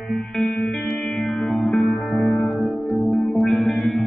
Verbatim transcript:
(no speech)